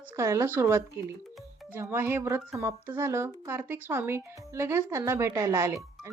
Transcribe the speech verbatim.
करायला सुरुवात केली. जेव्हा हे व्रत समाप्त झालं, कार्तिक स्वामी लगेच त्यांना भेटायला आले.